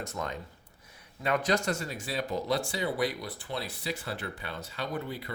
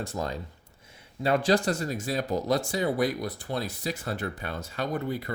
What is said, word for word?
line. Now, just as an example, let's say our weight was twenty-six hundred pounds. How would we correct